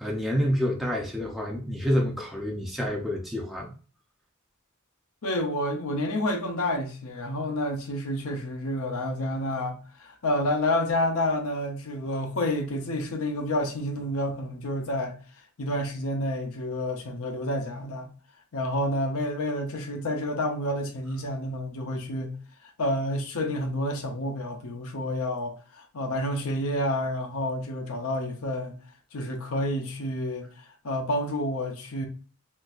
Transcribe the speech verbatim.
呃年龄比我大一些的话，你是怎么考虑你下一步的计划呢？对，我，我年龄会更大一些，然后呢，其实确实这个来到加拿大，呃，来来到加拿大呢，这个会给自己设定一个比较清晰的目标，可能就是在一段时间内，这个选择留在加拿大。然后呢，为了为了这是在这个大目标的前提下，你可能就会去，呃，设定很多的小目标，比如说要呃完成学业啊，然后这个找到一份就是可以去呃帮助我去。